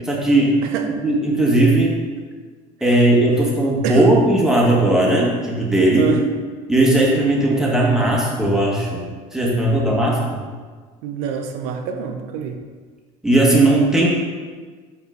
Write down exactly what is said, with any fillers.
Só que, inclusive, é, eu tô ficando um pouco enjoado agora, tipo, dele. Ah, E eu já experimentei um que é Damasco, eu acho. Você já experimentou Damasco? não, essa marca não, nunca vi. E assim, não tem.